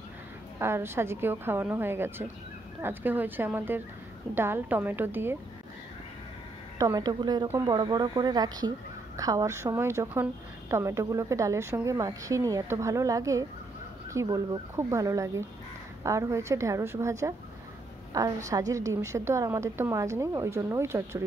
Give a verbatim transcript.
আর সাজিকেও খাওয়ানো হয়ে গেছে। আজকে হয়েছে আমাদের ডাল টমেটো দিয়ে। টমেটোগুলো এরকম বড় বড় করে রাখি, খাওয়ার সময় যখন টমেটোগুলোকে ডালের সঙ্গে মাখিয়ে নিই এত ভালো লাগে কি বলবো, খুব ভালো লাগে। আর হয়েছে ঢ্যাঁড়স ভাজা আর সাজির ডিম সেদ্ধ, আর আমাদের তো মাছ নেই ওই জন্য ওই চচ্চড়ি।